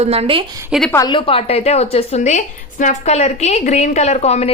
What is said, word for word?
ఉందండి. ఇది పళ్ళు పార్ట్ అయితే వచ్చేస్తుంది. స్నఫ్ కలర్ కి గ్రీన్ కలర్ కాంబినేషన్